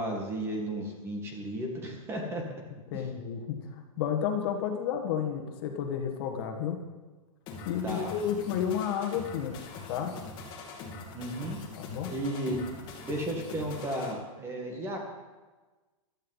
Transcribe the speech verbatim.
vazia aí uns vinte litros. Entendi. Bom, então só pode usar banho para você poder refogar, viu? E dá por último aí uma água quente, tá? Uhum. Tá bom? E deixa eu te perguntar, é, e a